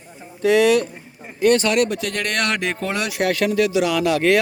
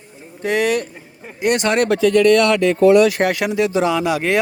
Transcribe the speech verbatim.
ਤੇ ਇਹ ਸਾਰੇ ਬੱਚੇ ਜਿਹੜੇ ਆ ਸਾਡੇ ਕੋਲ ਸੈਸ਼ਨ ਦੇ ਦੌਰਾਨ ਆ ਗਏ ਆ।